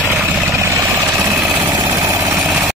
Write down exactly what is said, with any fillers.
(no speech)